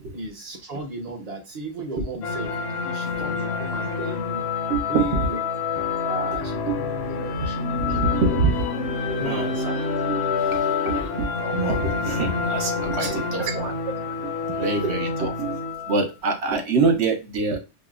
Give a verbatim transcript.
is strong enough that, see, even your mom self, if she comes home and tell you, hey, ah, she told me no more, she didn't give me money, you will not answer. Omo, that's quite a tough one. Very, very tough. But I, I you know, there, there,